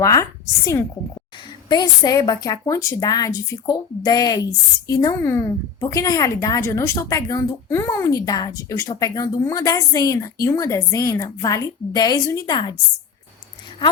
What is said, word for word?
a cinco. Perceba que a quantidade ficou dez e não um, porque na realidade eu não estou pegando uma unidade, eu estou pegando uma dezena, e uma dezena vale dez unidades.